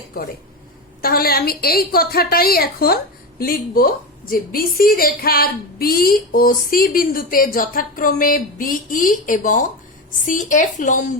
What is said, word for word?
করে। তাহলে আমি এই কথাটাই এখন লিখব যে বিসি রেখার বি ও সি বিন্দুতে যথাক্রমে বিই এবং সিএফ লম্ব